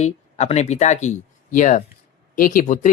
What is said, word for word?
अपने पिता की यह एक ही पुत्री